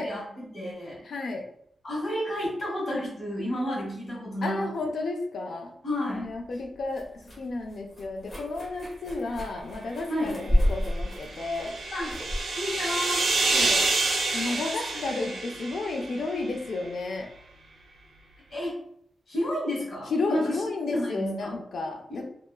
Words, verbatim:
やってて、はい。アフリカ行ったことある人、今まで聞いたことなかった。あ、本当ですか？はい。アフリカ好きなんですよ。で、この夏はマダガスカルに行こうと思ってて。あ、いいなぁ。マダガスカルってすごい広いですよね。え、広いんですか？広い、広いんですよ、なんか。